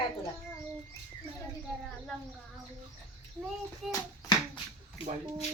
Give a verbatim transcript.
काय तुला